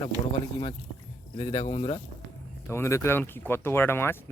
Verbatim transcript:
বড় বালি কি মাছ এনেছি দেখো বন্ধুরা। তো বন্ধুরা দেখতে দেখুন কি কত বড় একটা মাছ।